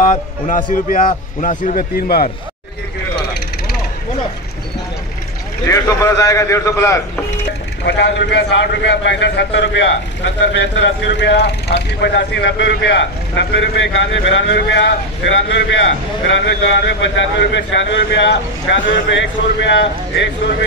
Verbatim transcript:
उनासी रुपया उनासी रुपया तीन बार। डेढ़ सौ प्लस आएगा, डेढ़ सौ प्लस। पचास रुपया, साठ रुपया, पैंसठ, सत्तर रुपया, सत्तर पचहत्तर, अस्सी रुपया, अस्सी पचासी, नब्बे रुपया, नब्बे रुपये, इक्यानवे, बिरानवे रुपया, तिरानवे रुपया, तिरानवे, चौरानवे, पंचानवे रुपये, छियानवे रुपया, छियानवे रुपये, एक सौ रुपया, एक सौ रुपये।